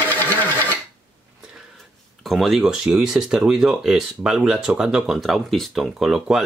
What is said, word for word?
Como digo, si oís este ruido es válvula chocando contra un pistón, con lo cual